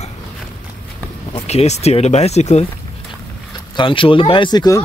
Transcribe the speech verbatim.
Okay, steer the bicycle. Control the bicycle.